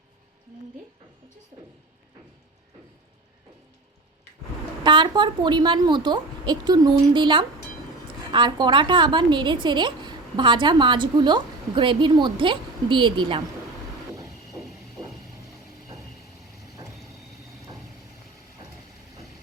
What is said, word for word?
তারপর পরিমাণ মতো একটু নুন দিলাম আর কড়াটা আবার নেড়ে চেড়ে ভাজা মাছগুলো গ্রেভির মধ্যে দিয়ে দিলাম।